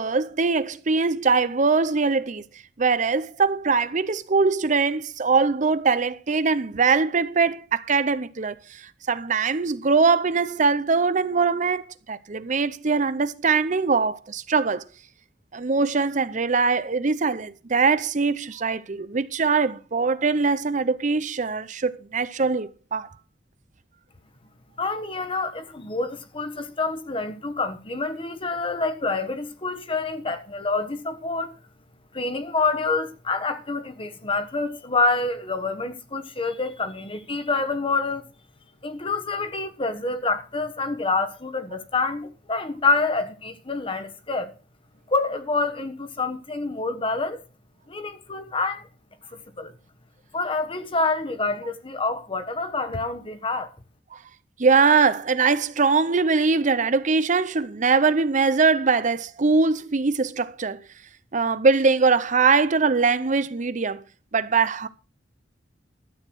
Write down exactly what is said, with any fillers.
they experience diverse realities, whereas some private school students, although talented and well prepared academically, sometimes grow up in a sheltered environment that limits their understanding of the struggles, emotions, and reli- resilience that shape society, which are important lesson education should naturally impart. And you know, if both school systems learn to complement each other, like private schools sharing technology support, training modules, and activity based methods, while government schools share their community driven models, inclusivity, pressure practice, and grassroots understanding, the entire educational landscape could evolve into something more balanced, meaningful, and accessible for every child, regardlessly of whatever background they have. Yes, and I strongly believe that education should never be measured by the school's fees structure, uh, building, or a height or a language medium, but by